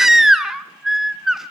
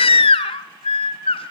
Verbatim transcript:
(no speech)